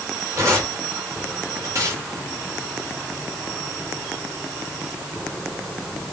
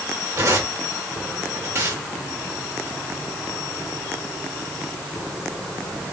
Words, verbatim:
(no speech)